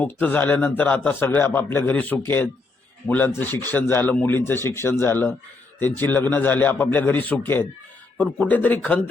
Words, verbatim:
मुक्त झाल्यानंतर आता सगळे आपापल्या घरी सुखी आहेत. मुलांचं शिक्षण झालं, मुलींचं शिक्षण झालं, त्यांची लग्न झाली, आपापल्या घरी सुखी आहेत. पण कुठेतरी खंत